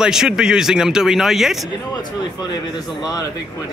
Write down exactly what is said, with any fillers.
they should be using them, do we know yet? You know what's really funny? I mean, there's a lot, I think, when